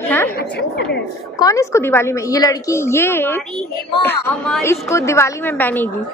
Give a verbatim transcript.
हाँ? अच्छा नहीं लग रहा है। कौन इसको दिवाली में, ये लड़की ये इसको दिवाली में पहनेगी।